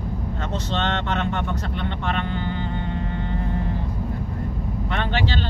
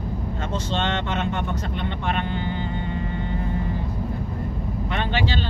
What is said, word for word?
Tapos uh, parang babagsak lang na parang parang ganyan lang.